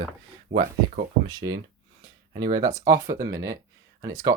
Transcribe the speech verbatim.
wet pickup machine. Anyway, that's off at the minute, and it's got